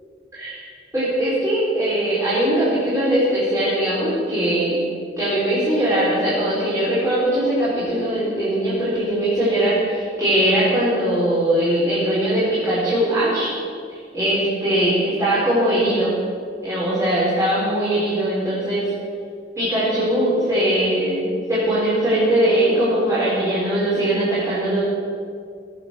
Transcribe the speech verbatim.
Pues es que eh, hay un capítulo en especial, digamos, que, que a mí me hizo llorar, o sea, como que yo recuerdo mucho ese capítulo de, de niña porque sí me hizo llorar, que era cuando el, el dueño de Pikachu, Ash, este, estaba como herido, eh, o sea, estaba muy herido, entonces Pikachu se, se pone enfrente de él como para que ya no lo sigan atacando